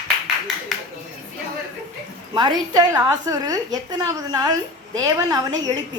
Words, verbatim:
மரித்த லாசரு எத்தனாவது நாள் தேவன் அவனை எழுப்பி